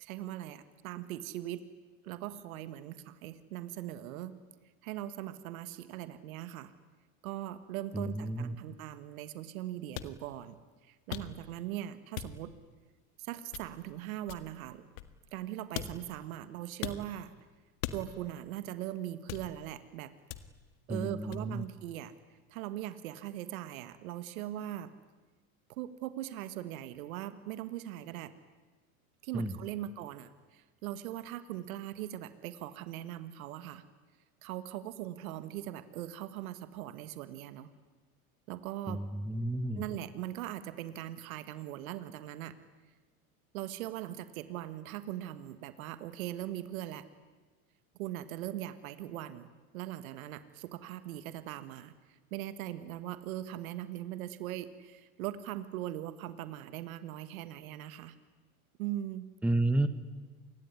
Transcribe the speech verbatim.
ใช้คำว่าอะไรอะ ตามติดชีวิต แล้วก็คอยเหมือนขาย นำเสนอให้เราสมัครสมาชิก อะไรแบบเนี้ยค่ะ ก็เริ่มอืต้นจากการทำตามม ใน Social Media ดูก่อน แล้วหลังจากนั้นเนี่ย ถ้าสมมุติสัก สามถึงห้า วันน่ะค่ะ การที่เราไปซ้ำ ๆ อะ เราเชื่อว่า ตัวคุณน่ะน่าจะเริ่มมีเพื่อนแล้วแหละ แบบ เออือ เพราะว่าบางทีม อะ ถ้าเราไม่อยากเสียค่าใช้จ่ายอะ เราเชื่อว่า ผู้ พวกผู้ชายส่วนใหญ่ หรือว่าไม่ต้องผู้ชายก็ได้ ที่เอหมือนเขาเล่นมาก่อนอะ เราเชื่อว่าถ้าคุณกล้าที่จะแบบไปขอคำแนะนำเขาอะค่ะ เขา เขาก็คงพร้อมที่จะแบบ เออ เข้า เข้ามาซัปพอร์ตในส่วนเนี้ยเนาะ แล้วก็ อืนั่นแหละ ม มันก็อาจจะเป็นการคลายกังวล แล้วหลังจากนั้นน่ะ เราเชื่อว่าหลังจาก เจ็ด วัน ถ้าคุณทำแบบว่า โอเค เริ่มมีเพื่อนแล้ว คุณน่ะจะเริ่มอยากไปทุกวัน แล้วหลังจากนั้นน่ะ สุขภาพดีก็จะตามมา ไม่แน่ใจเหมือนกันว่า เออ คำแนะนำเนี้ยมันจะช่วยลดความกลัว หรือว่าความประหม่าได้มากน้อยแค่ไหนอะนะคะ อืม อืม